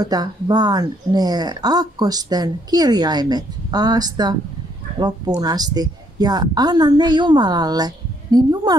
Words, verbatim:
vaan ne aakkosten kirjaimet Aasta loppuun asti ja anna ne Jumalalle, niin Jumala